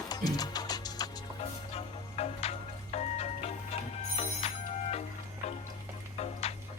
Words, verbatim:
(no speech)